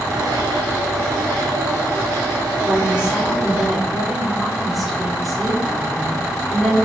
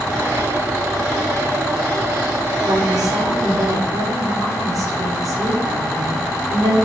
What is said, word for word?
Well said. And then moving on is to the sleep pattern. And then